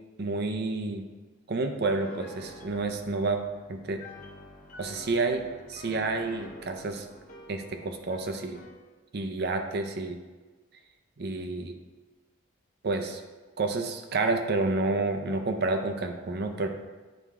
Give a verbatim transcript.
muy como un pueblo, pues es, no es, no va gente, o sea, sí hay, sí hay casas este, costosas y, y yates y, y pues cosas caras, pero no, no comparado con Cancún, ¿no? Pero